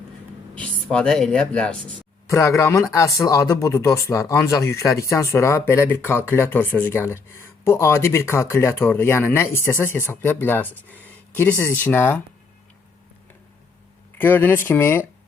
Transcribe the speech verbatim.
istifadə edə bilərsiniz. Proqramın əsl adı budur dostlar. Ancaq yüklədikdən sonra belə bir kalkulyator sözü gəlir. Bu adi bir kalkulyatordur. Yəni nə istəsəz hesablaya bilərsiniz. Girirsiniz içinə. Gördüyünüz kimi